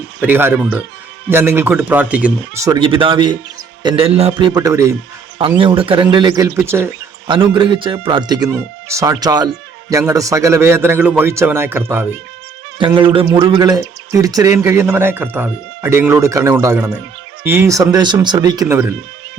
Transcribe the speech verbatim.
പരിഹാരമുണ്ട്. ഞാൻ നിങ്ങൾക്കൊണ്ട് പ്രാർത്ഥിക്കുന്നു. സ്വർഗീയ പിതാവേ, എൻ്റെ എല്ലാ പ്രിയപ്പെട്ടവരെയും അങ്ങയുടെ കരങ്ങളിലേക്ക് ഏൽപ്പിച്ച് അനുഗ്രഹിച്ച് പ്രാർത്ഥിക്കുന്നു. സാക്ഷാൽ ഞങ്ങളുടെ സകല വേദനകളും വഹിച്ചവനായ കർത്താവേ, ഞങ്ങളുടെ മുറിവുകളെ തിരിച്ചറിയാൻ കഴിയുന്നവനായ കർത്താവേ, അടിയങ്ങളോട് കരുണ ഉണ്ടാകണമേ. ഈ സന്ദേശം ശ്രവിക്കുന്നവരിൽ